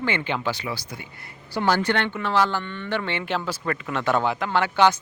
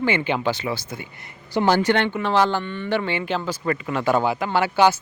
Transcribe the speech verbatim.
Main క్యాంపస్లో వస్తుంది. So మంచి ర్యాంక్ ఉన్న వాళ్ళందరూ మెయిన్ క్యాంపస్కి పెట్టుకున్న తర్వాత మనకు కాస్త